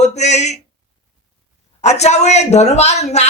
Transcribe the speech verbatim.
પોતે અચ્છા वो ये धनवान ना